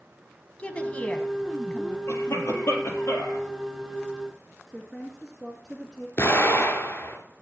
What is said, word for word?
Give it here. Come on. So Francis walked to the table.